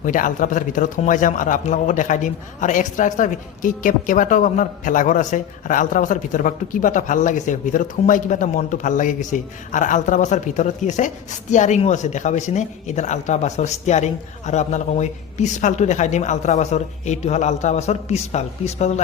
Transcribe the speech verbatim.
মই এটা আল্ট্ৰা পাছৰ ভিতৰত সোমাই যাম আৰু আপোনালোকক দেখাই দিম আৰু এক্সট্ৰা এক্সট্ৰা কি কেইবাটাও আপোনাৰ ভেলাঘৰ আছে আৰু আল্ট্ৰা পাছৰ ভিতৰ ভাগটো কিবা এটা ভাল লাগিছে ভিতৰত সোমাই কিবা এটা মনটো ভাল লাগি গৈছে আৰু আল্ট্ৰা বাছৰ ভিতৰত কি আছে ষ্টিয়াৰিঙো আছে দেখা পাইছেনে এইডাল আল্ট্ৰা বাছৰ ষ্টিয়াৰিং আৰু আপোনালোকক মই পিছফালটো দেখাই দিম আল্ট্ৰা বাছৰ এইটো হ'ল আল্ট্ৰা বাছৰ পিছফাল পিছফাল